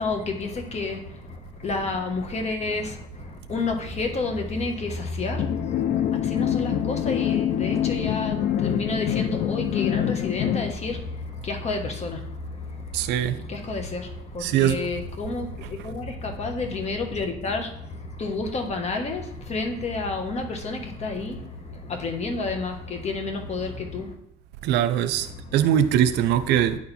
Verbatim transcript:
o que pienses que la mujer es un objeto donde tienen que saciar. Así no son las cosas, y de hecho ya termino diciendo, uy, qué gran residente a decir qué asco de persona, Sí, qué asco de ser, sí, es, porque ¿cómo, cómo eres capaz de primero priorizar tus gustos banales frente a una persona que está ahí aprendiendo, además, que tiene menos poder que tú? claro, es, es muy triste, ¿no? Que